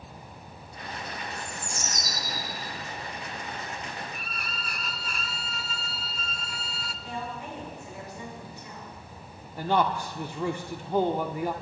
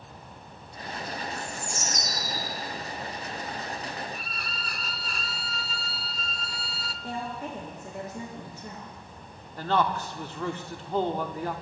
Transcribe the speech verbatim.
They all paid, so there was no big tell. An ox was roasted whole on the ox